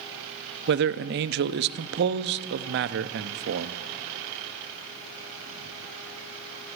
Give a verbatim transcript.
whether an angel is composed of matter and form.